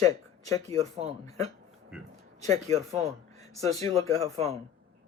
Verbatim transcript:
check, check your phone. yeah. Check your phone. So she look at her phone.